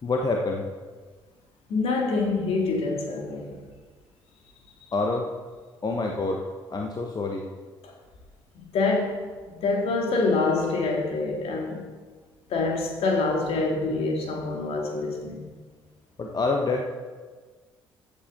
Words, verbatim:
What happened? Nothing, he didn't tell me. Arav? Oh my god, I'm so sorry. That that was the last day I played, and that's the last day I believe someone was listening. But Arav, that